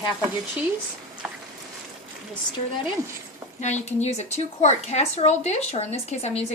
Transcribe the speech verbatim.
half of your cheese. Just stir that in. Now you can use a two-quart casserole dish, or in this case I'm using